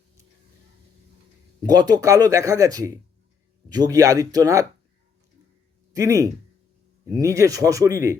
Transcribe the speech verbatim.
গতকালও দেখা গেছে যোগী আদিত্যনাথ তিনি নিজে সশরীরে